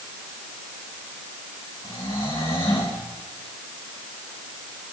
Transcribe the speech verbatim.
(no speech)